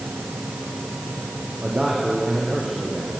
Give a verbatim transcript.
A doctor and a nurse together.